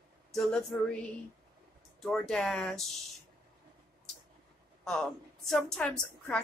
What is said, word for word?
delivery, DoorDash. Um, sometimes crack